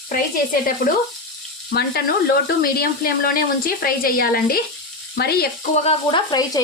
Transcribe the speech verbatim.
Fry చేసేటప్పుడు మంటను లో టు మీడియం ఫ్లేమ్లోనే ఉంచి ఫ్రై చేయాలండి. మరి ఎక్కువగా కూడా ఫ్రై చేయాలి.